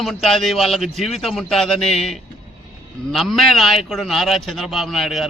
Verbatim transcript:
ఉంటుంది, వాళ్ళకు జీవితం ఉంటుందని నమ్మే నాయకుడు నారా చంద్రబాబు నాయుడు గారు.